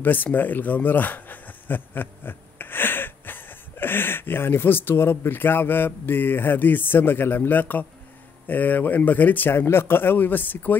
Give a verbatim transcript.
بسمة الغامرة يعني فزت ورب الكعبة بهذه السمكة العملاقة، وإن ما كانتش عملاقة قوي بس كويس.